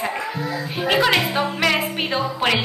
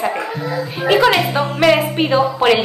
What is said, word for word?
Y con esto me despido por el